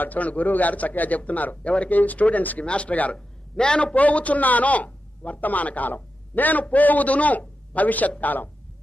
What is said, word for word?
చూడండి, గురువు గారు చక్కగా చెప్తున్నారు. ఎవరికి? స్టూడెంట్స్ కి. మాస్టర్ గారు, నేను పోవుచున్నాను వర్తమాన కాలం, నేను పోవుదును భవిష్యత్ కాలం,